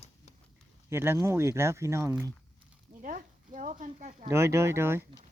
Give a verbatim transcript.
เห็ดละงูอีกแล้วพี่น้องนี่นี่เด้อเดี๋ยวคันจะโดยโดยโดย